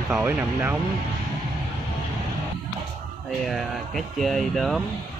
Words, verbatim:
Phổi nằm nóng. Đây là cá chê đốm.